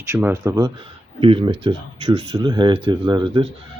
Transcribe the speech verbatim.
iki mərtəbə bir metr kürsülü həyət evləridir.